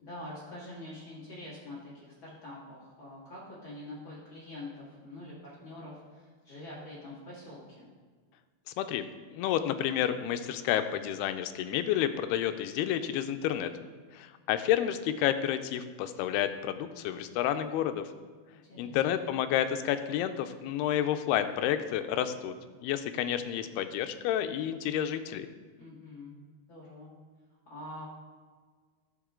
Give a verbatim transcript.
Да, расскажи, мне очень интересно о таких стартапах. А Как вот они находят клиентов, ну или партнеров, живя при этом в поселке? Смотри, ну вот, например, мастерская по дизайнерской мебели продает изделия через интернет, а фермерский кооператив поставляет продукцию в рестораны городов. Интернет Интересно. помогает искать клиентов, но и в оффлайн проекты растут, если, конечно, есть поддержка и интерес жителей. Мгм. Здорово. А